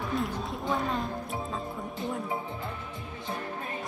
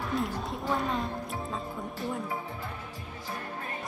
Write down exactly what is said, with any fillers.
หนิงพี่อ้วนนะรักคนอ้วน